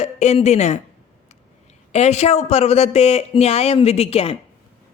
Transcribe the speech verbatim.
എന്തിന്? ഏശാവ് പർവ്വതത്തെ ന്യായം വിധിക്കാൻ